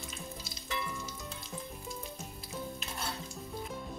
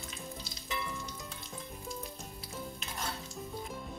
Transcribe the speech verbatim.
(no speech)